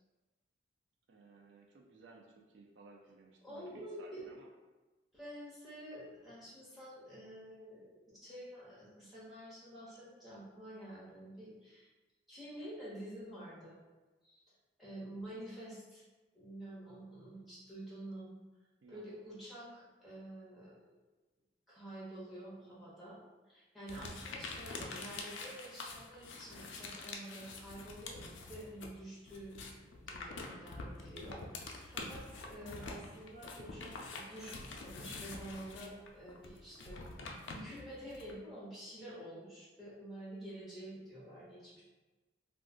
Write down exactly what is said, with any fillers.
Eee, çok güzeldi, çok keyif alarak izlemiştim. Böyle bir Onun saatti bir ama. benzeri, yani şimdi sen e, şeyin e, senaryosunu bahsedince aklıma geldi. Bir film değil de dizim vardı. E, Manifest, bilmiyorum onu hiç duydun mu? Böyle bir Yok. uçak e, kayboluyor havada. Yani aslında şöyle, gelecekte yaşayanlar için uçak böyle kayboluyor ve hani düştüğü iddia ediliyor. Fakat e, aslında uçak düşmüş ve orada e, bir işte hükümete diyelim ama bir şeyler olmuş ve onlar hani geleceğe gidiyorlar, geçmiş